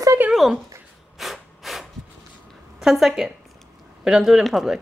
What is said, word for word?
Second rule. ten seconds. We don't do it in public.